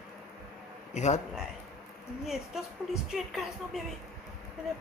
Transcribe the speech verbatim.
Ihr hört? Nein. Yes, das Police Street Guys noch, Baby.